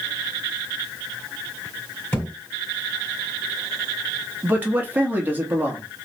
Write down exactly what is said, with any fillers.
But to what family does it belong?